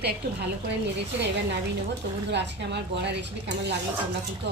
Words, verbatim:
একটু ভালো করে নেড়েছে, এবার নামিয়ে নেবো। তো বন্ধুরা আজকে আমার বড়া রেসিপি কেমন লাগলো তোমরা কিন্তু